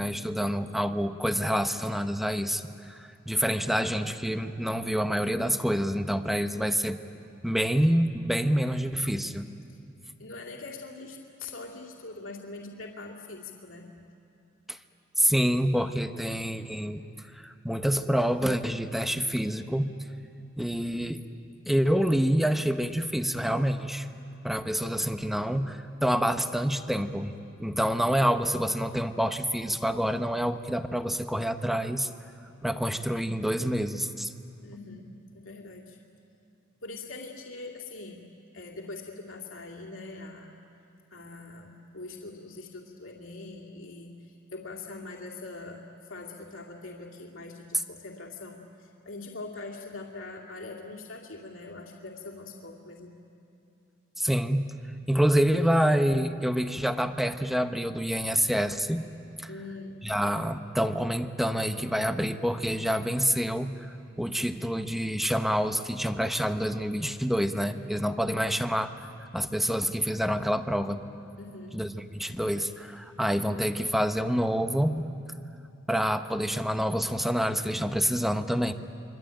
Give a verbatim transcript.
né, estudando algo, coisas relacionadas a isso. Diferente da gente que não viu a maioria das coisas, então para eles vai ser bem, bem menos difícil. Não é nem questão de, só de estudo, mas também de preparo físico, né? Sim, porque tem muitas provas de teste físico e eu li e achei bem difícil, realmente, para pessoas assim que não estão há bastante tempo. Então não é algo, se você não tem um porte físico agora, não é algo que dá para você correr atrás para construir em dois meses. Uhum, é verdade. Por isso que a gente, assim, é, depois que tu passar aí, né, a, a, o estudo, os estudos do Enem, e eu passar mais essa fase que eu estava tendo aqui, mais de desconcentração, a gente voltar a estudar para a área administrativa, né? Eu acho que deve ser o nosso foco mesmo. Sim. Inclusive vai, eu vi que já está perto de abrir o do I N S S. Já estão comentando aí que vai abrir porque já venceu o título de chamar os que tinham prestado em dois mil e vinte e dois, né? Eles não podem mais chamar as pessoas que fizeram aquela prova de dois mil e vinte e dois. Aí vão ter que fazer um novo para poder chamar novos funcionários que eles estão precisando também.